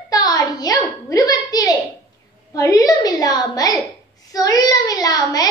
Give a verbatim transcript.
தாடிய உருவத்திலே பல்லுமில்லாமல் சொல்லுமில்லாமல்